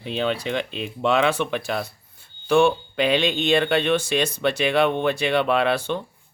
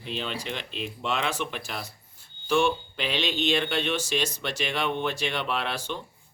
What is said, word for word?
तो ये बचेगा एक, बारह सौ पचास। तो पहले ईयर का जो शेष बचेगा वो बचेगा बारह सौ